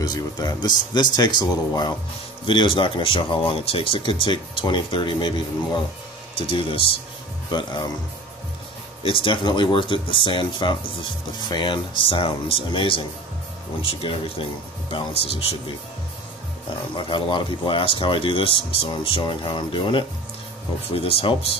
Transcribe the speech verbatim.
busy with that. This this takes a little while. The video's not going to show how long it takes. It could take twenty, thirty, maybe even more to do this, but um, it's definitely worth it. The sand found, the, the fan sounds amazing once you get everything balanced as it should be. Um, I've had a lot of people ask how I do this, so I'm showing how I'm doing it. Hopefully this helps.